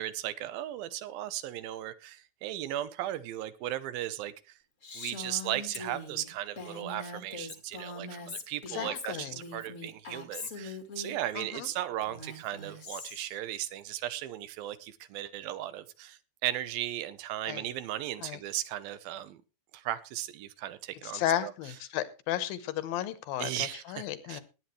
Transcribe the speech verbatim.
it's like, "Oh, that's so awesome," you know, or, "Hey, you know, I'm proud of you," like, whatever it is, like, we just like to have those Shocking. kind of little Bang as, affirmations, you know, like, from other bomb-as, people, like, that's just a Exactly. part of being believable. human. So, Absolutely yeah, I mean, it's not wrong to kind of want to reckless. share these things, especially when you feel like you've committed a lot of energy and time and Right. even money into Right. this kind of, um, practice that you've kind of taken on, so Exactly, espe especially for the money part, that's Yeah. right.